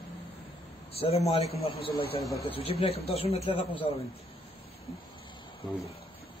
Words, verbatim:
السلام عليكم ورحمة الله تعالى وبركاته. جبنا لكم طاشونه ثلاثة وخمسة وأربعين.